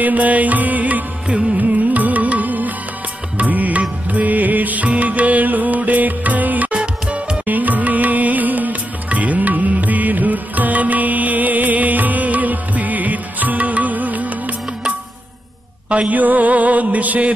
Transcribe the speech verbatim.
നയിക്കുന്നു വിദ്വേഷികളുടെ കൈ എന്തിനു തനിയേൽപ്പിച്ചു അയ്യോ നിഷേധ